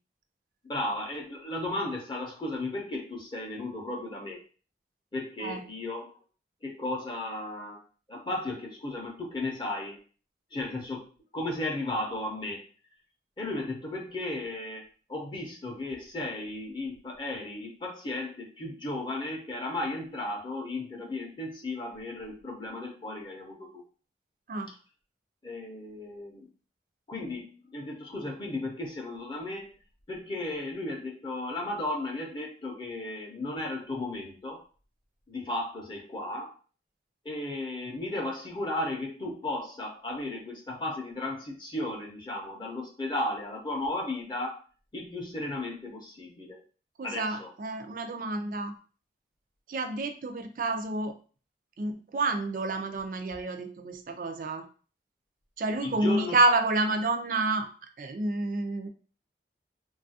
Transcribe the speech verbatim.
Brava, e la domanda è stata, scusami, perché tu sei venuto proprio da me? Perché Eh, io? Che cosa? A parte perché, scusa, ma tu che ne sai? Cioè, nel senso, come sei arrivato a me? E lui mi ha detto perché ho visto che sei il, pa- eri il paziente più giovane che era mai entrato in terapia intensiva per il problema del cuore che hai avuto tu. ah, E quindi gli ho detto scusa, quindi perché sei venuto da me? Perché lui mi ha detto, la Madonna mi ha detto che non era il tuo momento, di fatto sei qua, e mi devo assicurare che tu possa avere questa fase di transizione, diciamo, dall'ospedale alla tua nuova vita il più serenamente possibile. scusa, Adesso, eh, una domanda. Ti ha detto per caso in- quando la Madonna gli aveva detto questa cosa? Cioè lui il giorno... comunicava con la Madonna, ehm,